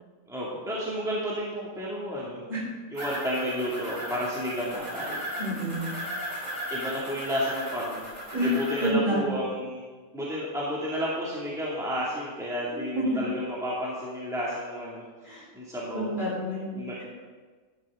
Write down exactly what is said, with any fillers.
Opo, pero sumugal pa din po ako pero ano, yung one time nagluto ako parang sinigang ata. Mm. Iba na po yung lasa ng karne, eh, Hmm, buti nalang po talaga? ang buti ang buti nalang po sinigang maasim kaya di mo talaga mapapansin yung lasa nung ano, nung sabaw. Nung karne. Me